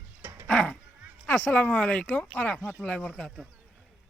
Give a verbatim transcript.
আসসালামু আলাইকুম ওয়া রাহমাতুল্লাহি ওয়া বারাকাতুহু।